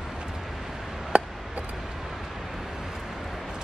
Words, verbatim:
(no speech)